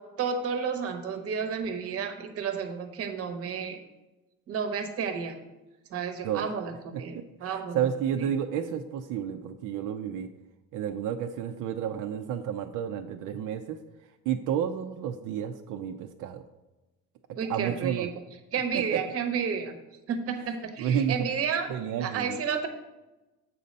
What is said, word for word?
todos los santos días de mi vida y te lo aseguro que no me, no me hastiaría. ¿Sabes? Yo No, amo la comida, amo la sabes que yo te comida. digo, eso es posible porque yo lo viví. En alguna ocasión estuve trabajando en Santa Marta durante tres meses y todos los días comí pescado. Uy, A qué muchos no. rico. Qué envidia, qué envidia. Bueno, Envidia, genial, ahí sí genial. no